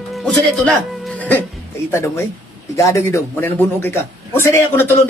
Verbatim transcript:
Unsa dito na? Kita dong eh. Tigado gid dong. Muna nabunog kay ka. Unsa day ako natulon